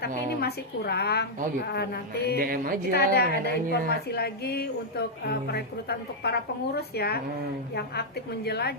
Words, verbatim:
tapi oh. ini masih kurang. Oh, gitu. uh, nanti D M aja, kita ada ada informasi lagi untuk uh, hmm. perekrutan untuk para pengurus ya hmm. yang aktif menjelajah.